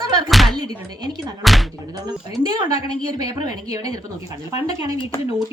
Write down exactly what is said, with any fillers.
പേർക്ക് കല്ലിട്ടിട്ടുണ്ട്. എനിക്ക് നല്ലോണം കല്ലിട്ടിട്ടുണ്ട്. കാരണം എന്തെങ്കിലും ഉണ്ടാക്കണമെങ്കിൽ ഒരു പേപ്പർ വേണമെങ്കിൽ എവിടെ ചിലപ്പോൾ നോക്കി കാണില്ല. പണ്ടൊക്കെയാണെങ്കിൽ വീട്ടിൽ നോട്ട്